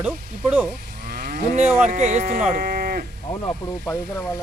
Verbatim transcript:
ఇప్పుడు దున్నే వాడికే వేస్తున్నాడు. అవును, అప్పుడు పది ఎకరాల వాళ్ళ